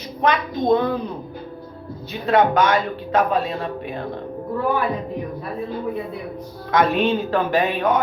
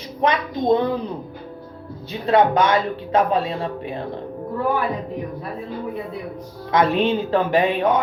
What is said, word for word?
Quatro anos de trabalho que tá valendo a pena. Glória a Deus, aleluia a Deus. Aline também, ó.